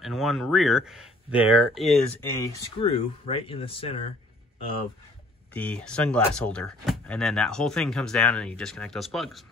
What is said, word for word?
and one rear, there is a screw right in the center of the sunglass holder. And then that whole thing comes down and you disconnect those plugs.